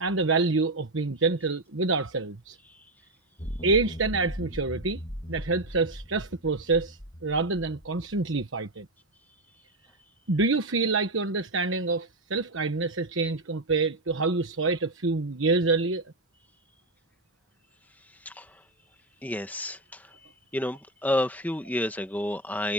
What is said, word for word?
and the value of being gentle with ourselves. Age then adds maturity that helps us trust the process rather than constantly fight it. Do you feel like your understanding of self kindness has changed compared to how you saw it a few years earlier? Yes. You know, a few years ago, I